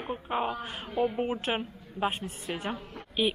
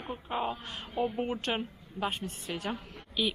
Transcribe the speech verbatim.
kao obučen. Baš mi se sviđa. I